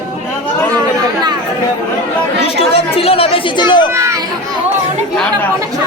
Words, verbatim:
দুষ্টু কম ছিল না বেশি ছিল?